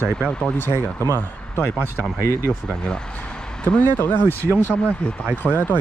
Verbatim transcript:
就係比較多啲車嘅，咁啊都係巴士站喺呢個附近嘅啦。咁呢一度咧去市中心咧，其實大概咧都係